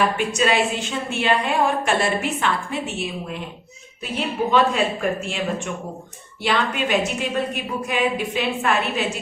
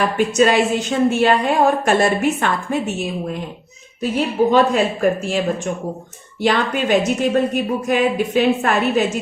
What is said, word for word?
Picturisation दिया है और कलर भी साथ में दिए हुए हैं, तो ये बहुत हेल्प करती है बच्चों को। यहाँ पे वेजिटेबल की बुक है, डिफरेंट सारी वेजिटेबल